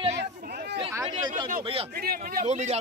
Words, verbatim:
भैया दो मीडिया